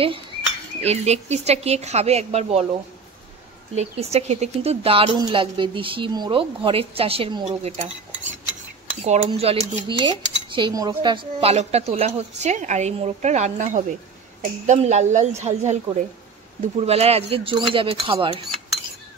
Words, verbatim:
এই লেগ পিসটা কে খাবে একবার বলো। লেগ পিসটা খেতে কিন্তু দারুণ লাগবে। দেশি মোরগ, ঘরের চাষের মোরগ। এটা গরম জলে ডুবিয়ে সেই মোরগটার পালকটা তোলা হচ্ছে আর এই মোরগটা রান্না হবে একদম লাল লাল ঝাল ঝাল করে। দুপুরবেলায় আজকে জমে যাবে খাবার।